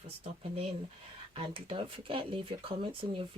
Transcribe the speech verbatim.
for stopping in, and don't forget, leave your comments and your